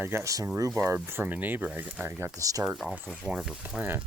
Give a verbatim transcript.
I got some rhubarb from a neighbor. I, I got the start off of one of her plants.